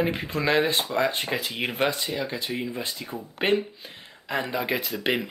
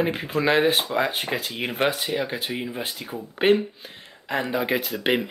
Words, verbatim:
Many people know this, but I actually go to university. I go to a university called B I M, and I go to the B I M